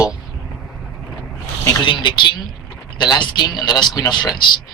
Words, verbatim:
including the king, the last king, and the last queen of France.